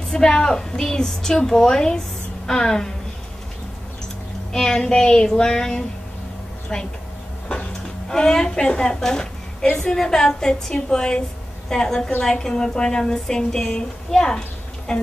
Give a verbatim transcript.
It's about these two boys, um, and they learn, like... Hey, um, I've read that book. Isn't it about the two boys that look alike and were born on the same day? Yeah.